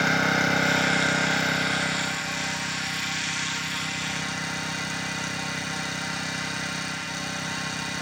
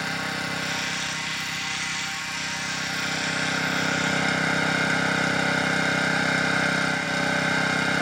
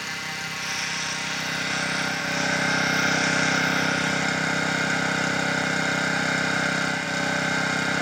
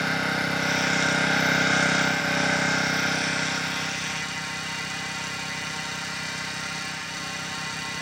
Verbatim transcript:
(no speech)